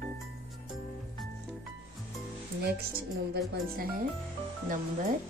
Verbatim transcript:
Next number कौन सा है? नंबर